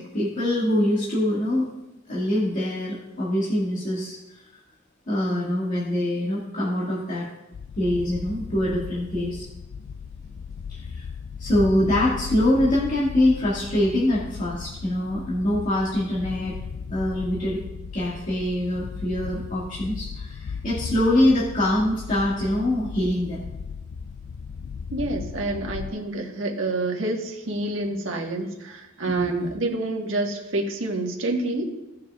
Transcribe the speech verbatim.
People who used to you know live there obviously misses uh, you know when they you know come out of that place, you know to a different place. So that slow rhythm can feel frustrating at first, you know, no fast internet, uh, limited cafe or fewer options. Yet slowly the calm starts, you know, healing them. Yes, and I think uh, his heal in silence, and they don't just fix you instantly.